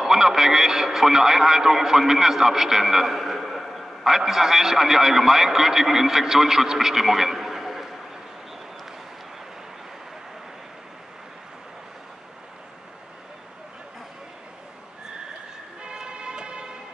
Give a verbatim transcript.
unabhängig von der Einhaltung von Mindestabständen. Halten Sie sich an die allgemeingültigen Infektionsschutzbestimmungen.